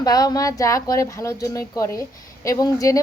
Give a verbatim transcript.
বাবা মা যা করে ভালোর জন্যই করে এবং জেনে